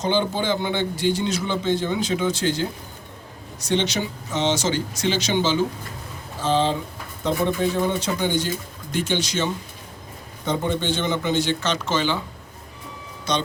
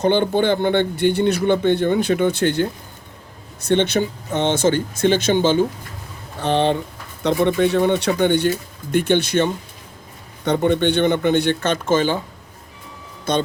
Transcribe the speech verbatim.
খোলার পরে আপনারা যে জিনিসগুলো পেয়ে যাবেন সেটা হচ্ছে এই যে সিলেকশন সরি সিলেকশন বালু, আর তারপরে পেয়ে যাবেন হচ্ছে আপনার এই যে ডিক্যালসিয়াম, তারপরে পেয়ে যাবেন আপনার এই যে কাঠ কয়লা,